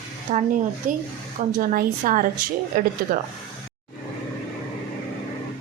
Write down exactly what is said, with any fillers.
தண்ணி ஊற்றி கொஞ்சம் நைஸாக அரைச்சி எடுத்துக்கிறோம்.